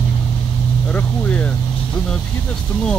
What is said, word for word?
рахує за необхідне встановлення